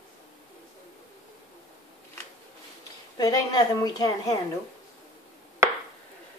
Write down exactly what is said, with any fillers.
But it ain't nothing we can't handle.